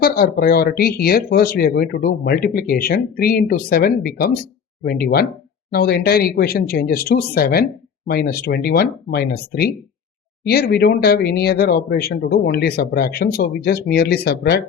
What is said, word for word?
per our priority here, first we are going to do multiplication. three into seven becomes twenty-one. Now the entire equation changes to seven minus twenty-one minus three. Here we don't have any other operation to do, only subtraction. So we just merely subtract